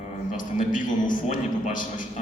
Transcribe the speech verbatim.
Власне, на білому фоні побачили, що там